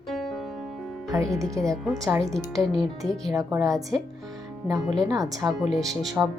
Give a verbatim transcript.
আর এদিকে দেখো চারিদিকটায় নেট দিয়ে ঘেরা করা আছে, না হলে না ছাগল এসে সব